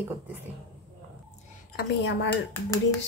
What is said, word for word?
করতেছি। আমি আমার বুড়ির